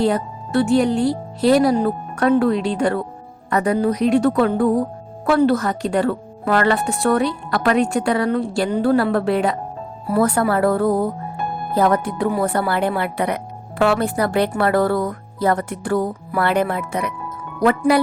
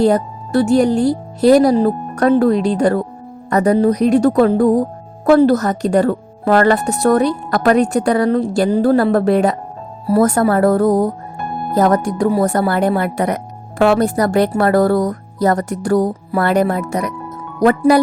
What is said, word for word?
ತುದಿಯಲ್ಲಿ ಹೇನನ್ನು ಕಂಡು ಹಿಡಿದರು. ಅದನ್ನು ಹಿಡಿದುಕೊಂಡು ಕೊಂದು ಹಾಕಿದರು. ಮಾರಲ್ ಆಫ್ ದ ಸ್ಟೋರಿ: ಅಪರಿಚಿತರನ್ನು ಎಂದೂ ನಂಬಬೇಡ. ಮೋಸ ಮಾಡೋರು ಯಾವತ್ತಿದ್ರೂ ಮೋಸ ಮಾಡೇ ಮಾಡ್ತಾರೆ. ಪ್ರಾಮಿಸ್ನ ಬ್ರೇಕ್ ಮಾಡೋರು ಯಾವತ್ತಿದ್ರೂ ಮಾಡೇ ಮಾಡ್ತಾರೆ. ಒಟ್ನಲ್ಲಿ